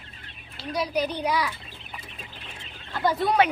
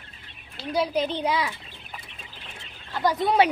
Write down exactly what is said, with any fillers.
இந்த தெரியுதா? அப்ப ஜூம் பண்ணி